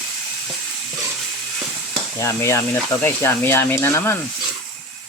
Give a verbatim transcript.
Yummy yummy na to guys. Yummy yummy na naman.